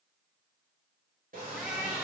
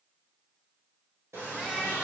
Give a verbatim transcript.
(no speech)